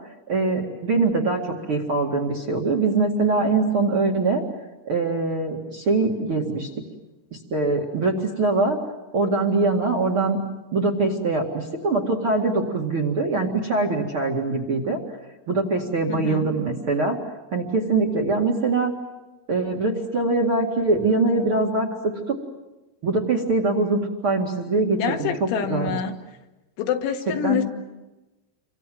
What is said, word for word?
Eee, benim de daha çok keyif aldığım bir şey oluyor. Biz mesela en son öyle eee, şeyi gezmiştik. İşte Bratislava, oradan Viyana, oradan Budapeşte yapmıştık ama totalde dokuz gündü. Yani üçer gün üçer gün gibiydi. Budapeşte'ye Hı hı. bayıldım mesela. Hani kesinlikle. Ya mesela e, Bratislava'ya belki Viyana'yı biraz daha kısa tutup Budapeşte'yi daha uzun tutsaymışız diye geçirdim. Çok Gerçekten güzelmiş. mi? Budapeşte'nin Gerçekten